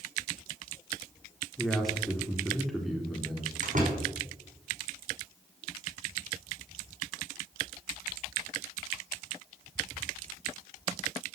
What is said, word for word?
We asked if we could interview the minister.